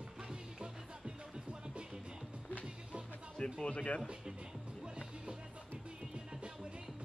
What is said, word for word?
Same pose again.